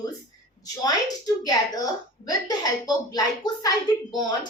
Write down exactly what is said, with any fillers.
joined together with the help of glycosidic bond